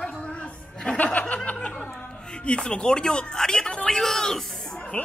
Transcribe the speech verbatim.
いつもご利用ありがとうございます。